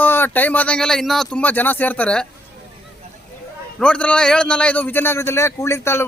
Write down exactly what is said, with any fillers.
Time ಆದಂಗೆಲ್ಲ ಇನ್ನೂ ತುಂಬ ಜನ ಸೇರ್ತಾರೆ. ನೋಡಿದ್ರಲ್ಲ, ಹೇಳಿದ್ನಲ್ಲ, ಇದು ವಿಜಯನಗರ ಜಿಲ್ಲೆ ಕೂಡ್ಲಿಗಿ ತಾಲೂಕು